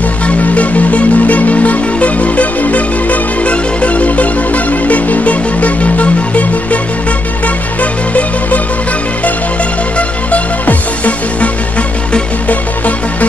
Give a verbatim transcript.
(no speech)